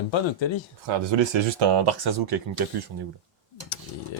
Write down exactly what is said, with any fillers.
T'aimes pas Noctali? Frère, désolé, c'est juste un Dark Sasuke avec une capuche, on est où là? Et